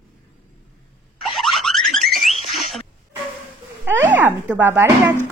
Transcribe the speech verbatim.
এই আমি তো বাবার কাজ